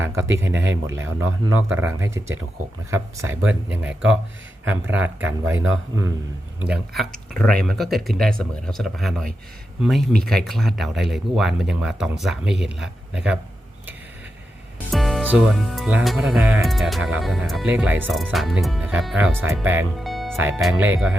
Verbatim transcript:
ารางก็ติ๊กให้ให้หมดแล้วเนาะนอกตารางให้เจ็ดเจ็ดหกหกนะครับสายเบิ้ลยังไงก็ห้ามพลาดกันไว้เนาะอืมอย่างอะไรมันก็เกิดขึ้นได้เสมอครับสำหรับฮานอยไม่มีใครคลาดเดาได้เลยเมื่อวานมันยังมาตองสามไม่เห็นละนะครับส่วนลาวพัฒนาแนวทางลาวพัฒนาครับเลขไหลสองสามหนึ่งนะครับอ้าวสายแปลงสายแปลงเลขก็